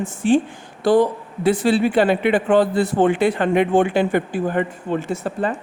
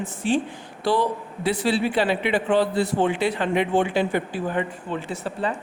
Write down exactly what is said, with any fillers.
see. So this will be connected across this voltage one hundred volt and fifty watt voltage supply.